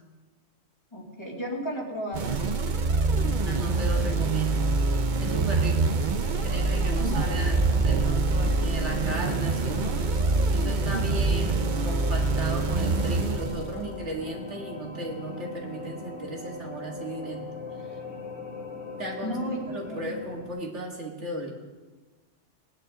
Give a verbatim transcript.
Ok, yo nunca lo he probado. Ah, no te lo recomiendo. Es súper rico. Tiene que que no sabe de pronto así de la carne, así. Eso está bien compactado con el trigo y los otros ingredientes y no te, no te permiten sentir ese sabor así directo. Te aconsejo No, que y- lo pruebes con un poquito de aceite de oliva.